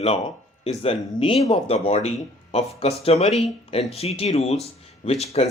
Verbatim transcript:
Law is the name of the body of customary and treaty rules which